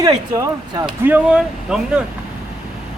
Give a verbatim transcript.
가 있죠. 자, 구형을 넘는